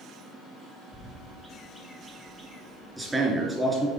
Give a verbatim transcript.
The Spaniards lost more